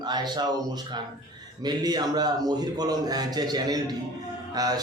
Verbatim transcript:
আয়েশা ও Muskan, mainly আমরা মহির কলম যে চ্যানেলটি